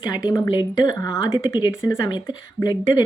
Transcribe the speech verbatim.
start ചെയ്യുമ്പോൾ blood ആദ്യത്തെ പീരീഡ്സിൻ്റെ സമയത്ത് ബ്ലഡ്